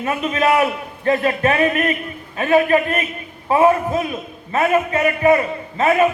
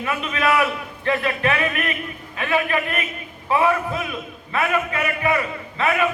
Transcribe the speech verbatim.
नंदू बिलाल जैसे dynamic, energetic, powerful man of character, man of